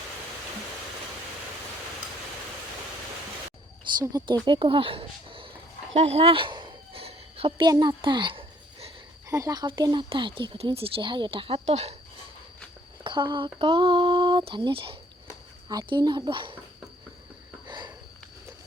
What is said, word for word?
Xong cái tế với cô họ là là khó biến nào ta là là khó biến nào ta thì có thuyền gì chơi hay đặt hát to khó có chẳng nên à chi nó đâu